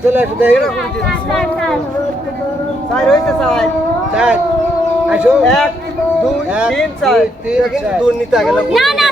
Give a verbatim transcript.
চলে আসো দেখে করে দিচ্ছি চার হয়েছে চার চার আসো এক দুই তিন চার কিন্তু দুর্নীতি গেল